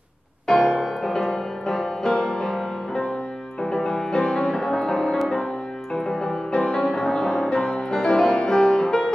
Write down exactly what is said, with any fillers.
(no speech)